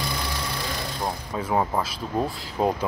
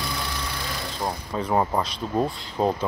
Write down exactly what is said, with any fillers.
Bom, mais uma parte do Golf, voltamos.